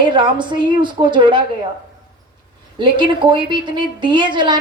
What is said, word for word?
राम से ही उसको जोड़ा गया, लेकिन कोई भी इतने दिए जलाने